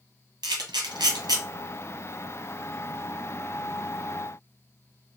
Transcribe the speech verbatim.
(no speech)